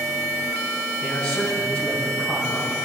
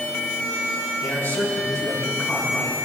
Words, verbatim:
They are certain to enter Khan by